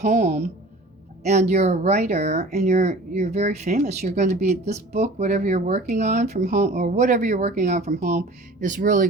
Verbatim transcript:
poem and you're a writer and you're you're very famous, you're going to be, this book, whatever you're working on from home, or whatever you're working on from home, is really